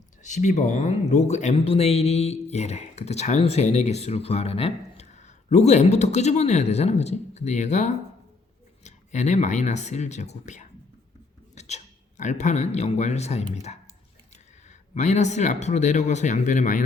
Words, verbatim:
십이 번 로그 n분의 일이 얘래. 그때 자연수 n의 개수를 구하라네. 로그 n부터 끄집어내야 되잖아, 그지? 근데 얘가 n의 마이너스 일 제곱이야. 그쵸? 알파는 영과 일 사이입니다. 마이너스를 앞으로 내려가서 양변에 마이너스